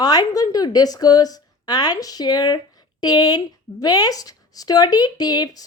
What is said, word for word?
I'm going to discuss and share ten best study tips